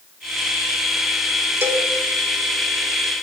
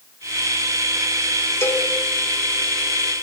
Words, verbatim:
(no speech)